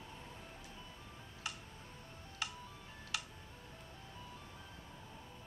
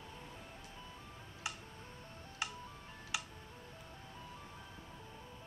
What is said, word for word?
(no speech)